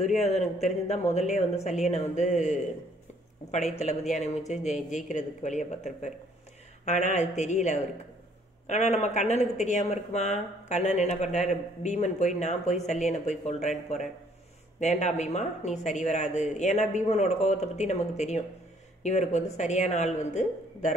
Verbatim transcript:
துரியோதனுக்கு தெரிஞ்சுதான் முதல்ல வந்து சல்லியனை வந்து படை தளபதியாக நியமித்து ஜெய் ஜெயிக்கிறதுக்கு வழியை பார்த்துருப்பார். ஆனால் அது தெரியல அவருக்கு. ஆனால் நம்ம கண்ணனுக்கு தெரியாமல் இருக்குமா? கண்ணன் என்ன பண்ணுறாரு, பீமன் போய் நான் போய் சல்லியனை போய் கொள்றேன்னு போகிறேன். வேண்டாம் பீமா, நீ சரி வராது. ஏன்னா பீமனோட கோபத்தை பற்றி நமக்கு தெரியும். இவருக்கு வந்து சரியான ஆள் வந்து தர்ம